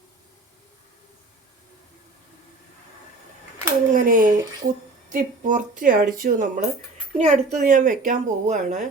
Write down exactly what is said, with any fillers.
അങ്ങനെ കുത്തി പുറത്തി അടിച്ചു നമ്മൾ. ഇനി അടുത്തത് ഞാൻ വെക്കാൻ പോവുകയാണ്.